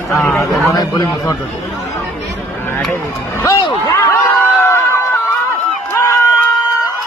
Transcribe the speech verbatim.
bowling shirt